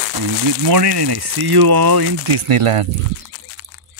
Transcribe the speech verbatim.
And good morning, and I see you all in Disneyland.